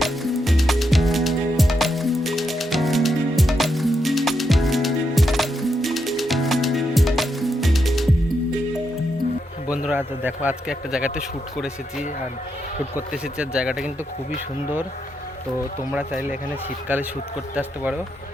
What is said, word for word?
বন্ধুরা তো দেখো আজকে একটা জায়গাতে শ্যুট করে এসেছি আর শ্যুট করতে এসেছি আর জায়গাটা কিন্তু খুবই সুন্দর। তো তোমরা চাইলে এখানে শীতকালে শ্যুট করতে আসতে পারো।